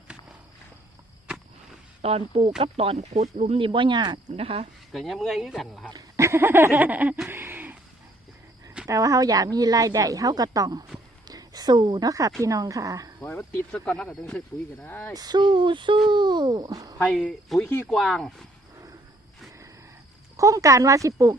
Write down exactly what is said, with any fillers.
ตอนปลูกกับตอนขุดหลุมนี่บ่ยากนะคะก็ยังเมื่อยคือกันล่ะครับ แต่ว่าเขาอยากมีรายได้เขาก็ต้องสู้เนาะค่ะพี่น้องค่ะปล่อยมันติดซะก่อนแล้วก็ถึงใส่ปุ๋ยก็ได้สู้สู้ให้ปุ๋ยขี้กวางโครงการว่าสิปลูก